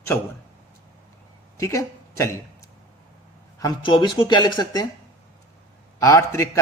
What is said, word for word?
चौवन। ठीक है, चलिए हम चौबीस को क्या लिख सकते हैं, आठ त्रिक का